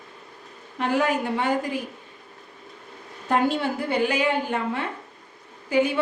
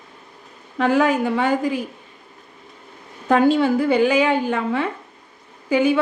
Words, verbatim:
நல்லா இந்த மாதிரி தண்ணி வந்து வெள்ளையாக இல்லாமல் தெளிவாக